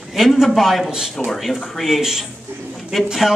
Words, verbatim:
In the Bible story of creation, it tells